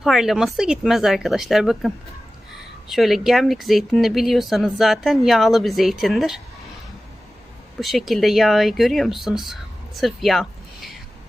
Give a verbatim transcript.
parlaması gitmez arkadaşlar. Bakın. Şöyle gemlik zeytinini biliyorsanız zaten yağlı bir zeytindir. Bu şekilde yağı görüyor musunuz? Sırf yağ.